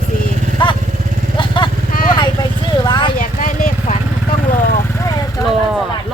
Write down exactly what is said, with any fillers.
สี่ผู้ให้ไปซื้อว่าอยากได้เลขฝันต้องรอรอ